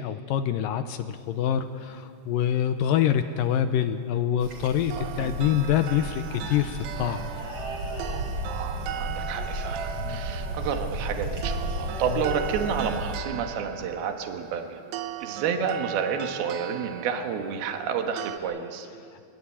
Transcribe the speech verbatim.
أو طاجن العدس بالخضار وتغير التوابل أو طريقة التقديم، ده بيفرق كتير في الطعم. عندك حق فعلا، أجرب الحاجات دي إن شاء الله. طب لو ركزنا على محاصيل مثلا زي العدس والبامية، إزاي بقى المزارعين الصغيرين ينجحوا ويحققوا دخل كويس؟